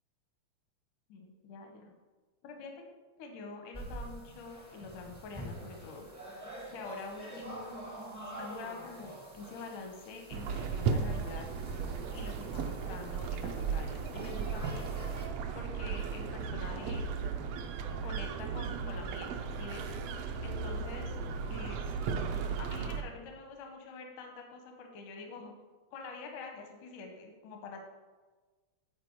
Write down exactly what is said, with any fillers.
Sí, ya, ya. Pero fíjate que yo he notado mucho en los dramas coreanos, sobre todo, que ahora último como han logrado como ese balance entre la realidad y lo que está mostrando en la pantalla. Y me gusta mucho porque el personaje conecta con, con la pieza, ¿sí ves? Entonces, eh, a mí generalmente no me gusta mucho ver tanta cosa porque yo digo, con la vida real ya es suficiente, como para